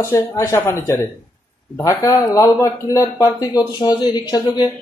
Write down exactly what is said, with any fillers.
Ayesha ফার্নিচারে Dhaka Lalbagh কিল্লার park থেকে অতি সহজেই রিকশাযোগে